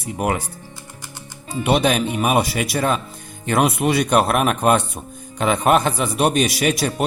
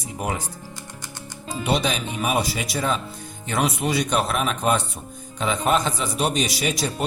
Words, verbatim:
i bolesti. Dodajem i malo šećera jer on služi kao hrana kvascu. Kada kvasac dobije šećer,